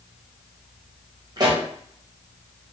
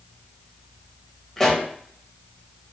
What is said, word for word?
(no speech)